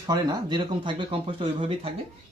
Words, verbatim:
সরে না, যেরকম থাকবে কম্পোস্ট ওইভাবেই থাকবে।